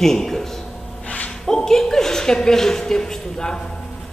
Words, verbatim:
Quincas. O Quincas diz que é perda de tempo estudar.